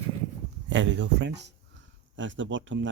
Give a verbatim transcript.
There we go, friends. That's the bottom line.